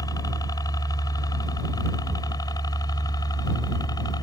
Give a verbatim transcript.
(no speech)